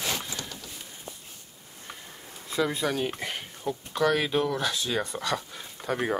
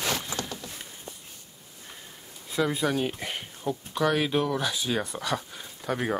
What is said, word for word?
久々に北海道らしい朝旅が